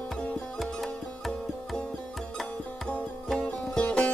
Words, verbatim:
(no speech)